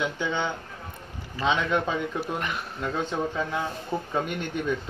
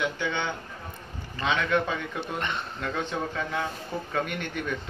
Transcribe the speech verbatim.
सध्या महानगरपालिकेतून नगरसेवकांना खूप कमी निधी भेटतो.